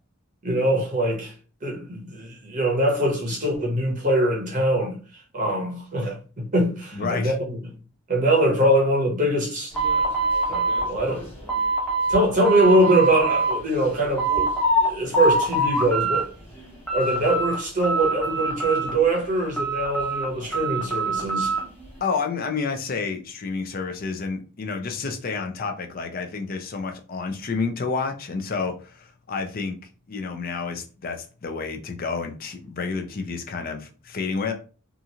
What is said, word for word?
You know, like, the, the- you know, Netflix was still the new player in town. Um, and Right. now, and now they're probably one of the biggest. Well, I don't, tell tell me a little bit about, you know, kind of as far as T V goes. What are the networks still what everybody tries to go after, or is it now, you know, the streaming services? Oh, I mean, I mean, I say streaming services, and you know, just to stay on topic, like I think there's so much on streaming to watch, and so I think you know now is that's the way to go, and t regular T V is kind of fading away.